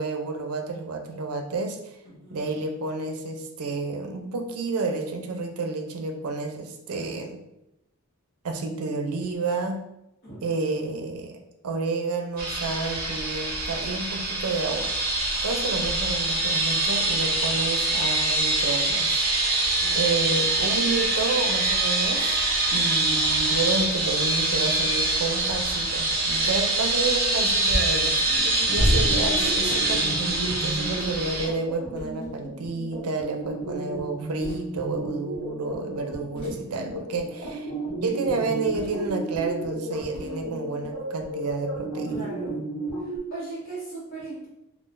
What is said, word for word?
huevo, lo bates, lo bates, lo bates. De ahí le pones este un poquito de leche, un chorrito de leche, le pones este aceite de oliva, eh, orégano, sal, pimienta y un poquito de agua. Todo eso lo dejas y le pones a microondas. Eh, un minuto más o menos, y luego de que termine te va a salir con un pancito. Te va a salir un pancito de arroz. Y eso ya es súper difícil. Le puedes poner la paltita, le puedes poner huevo frito, huevo duro, verduras y tal, porque ya tiene avena y ya tiene una clara, entonces ella tiene como buena cantidad de proteína.